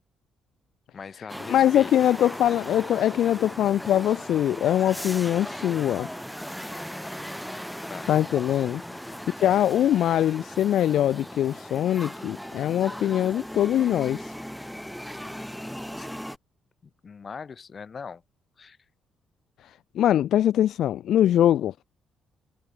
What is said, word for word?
Mas a Mas é que respeito. eu tô falando, eu tô, é que eu tô falando pra você. É uma opinião sua. Tá. Tá entendendo? Que ah, o Mario ele ser melhor do que o Sonic é uma opinião de todos nós. Mario, é, não. Mano, presta atenção. No jogo,